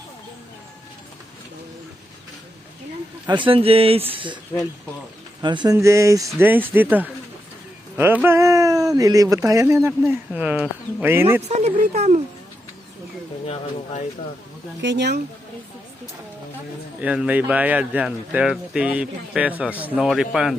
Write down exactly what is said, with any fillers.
Alson Jace. twelve po. Alson Jace. Jace, dito. Aba, lilibot tayo ni anak na. Uh, mainit. Anak, saan librita mo? Kanya ka nung kahit ah. Kenyang? Yan, may bayad yan. thirty pesos. No refund.